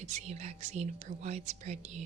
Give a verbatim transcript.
It's a vaccine for widespread use.